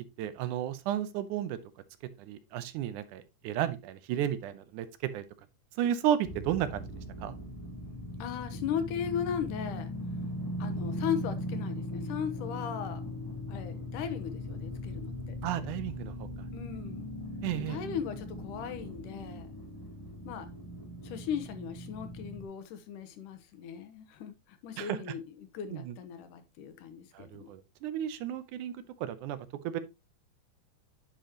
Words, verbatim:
で、あの、酸素ボンベとかつけたり、足になんかエラみたいな、ヒレみたいなのね、つけたりとか、そういう装備ってどんな感じでしたか？ああ、シュノーケリングなんで、あの、酸素はつけないですね。酸素は、あれ、ダイビングですよね、つけるのって。ああ、ダイビングの方か。うん。で、ええええ。ダイビングはちょっと怖いんで、まあ、初心者にはシュノーケリングをお勧めしますね。もし海に行くんだったならばっていう感じですけれども。なるほど。ちなみにシュノーケリングとかだとなんか特別